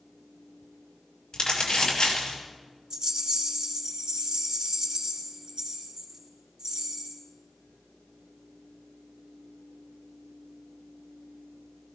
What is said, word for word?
(no speech)